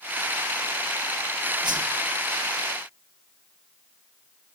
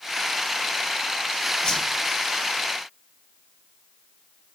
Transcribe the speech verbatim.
(no speech)